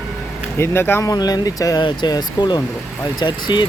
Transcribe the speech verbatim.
இந்த காம்பவுண்ட்லேருந்து ச ச ஸ்கூல் வந்துடும். அது சர்ச்சு